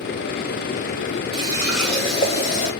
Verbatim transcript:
(no speech)